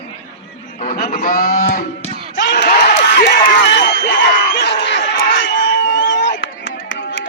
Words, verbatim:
Tuh bye.